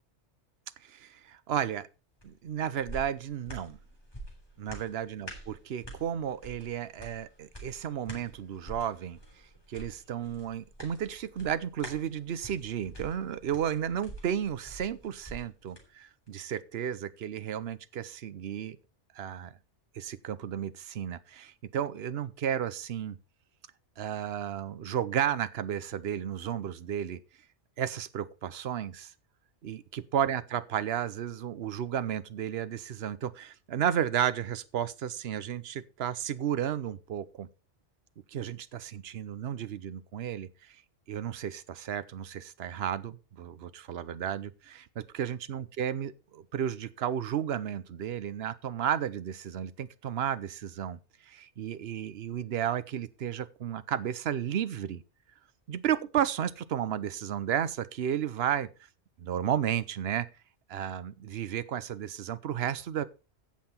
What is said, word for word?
Olha, na verdade não, na verdade não, porque como ele é é esse é o momento do jovem que eles estão em com muita dificuldade inclusive de decidir, então eu ainda não tenho cem por cento de certeza que ele realmente quer seguir, ah, esse campo da medicina. Então eu não quero assim, hã, jogar na cabeça dele, nos ombros dele, essas preocupações, e que podem atrapalhar às vezes o o julgamento dele e a decisão. Então, na verdade a resposta assim, a gente tá segurando um pouco o que a gente tá sentindo, não dividindo com ele, eu não sei se tá certo, não sei se tá errado, vou vou te falar a verdade, mas porque a gente não quer me prejudicar o julgamento dele na tomada de decisão, ele tem que tomar a decisão. E e e o ideal é que ele esteja com a cabeça livre de preocupações pra tomar uma decisão dessa que ele vai, normalmente, né, hã, viver com essa decisão para o resto da